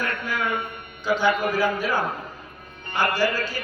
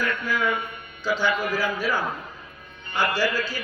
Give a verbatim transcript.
कथा को विराम दे रहा हूँ, आप ध्यान रखिए।